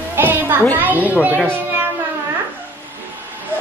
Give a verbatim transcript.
哎，宝宝，你给我这个。